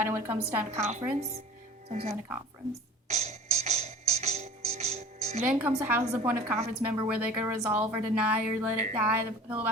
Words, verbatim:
And when it comes time to conference, it comes time to conference. Then comes the House as a point of conference member where they can resolve or deny or let it die the